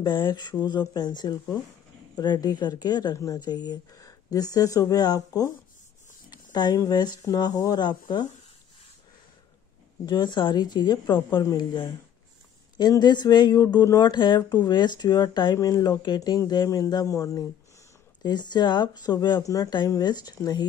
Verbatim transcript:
Bag, shoes और pencil को ready करके रखना चाहिए, जिससे सुबह आपको टाइम वेस्ट ना हो और आपका जो सारी चीज़ें प्रॉपर मिल जाए। In this way you do not have to waste your time in locating them in the morning। इससे आप सुबह अपना टाइम वेस्ट नहीं